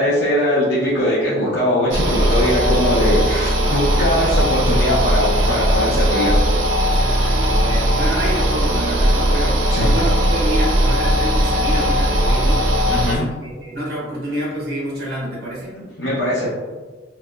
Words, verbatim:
Ese era el típico de que buscaba buen promotor y era como de buscaba esa oportunidad para, para poder ser real. Pero hay de todo, pero según la oportunidad para salir a una otra oportunidad, pues seguimos charlando, ¿te parece? Me parece.